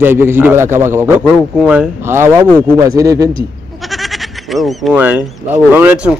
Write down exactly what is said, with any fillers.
sai bai shi ne ba za ka baka ba ko akwai hukuma ne a babu hukuma sai dai fenti akwai hukuma ne gwamnatin